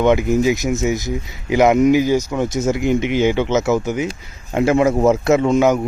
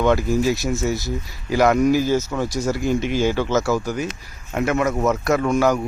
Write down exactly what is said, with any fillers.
వాటికి ఇంజెక్షన్స్ వేసి ఇలా అన్నీ చేసుకొని వచ్చేసరికి ఇంటికి ఎయిట్ ఓ క్లాక్ అవుతుంది. అంటే మనకు వర్కర్లు ఉన్నా